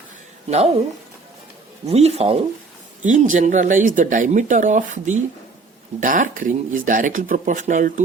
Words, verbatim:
Now we found in generalize the diameter of the dark ring is directly proportional to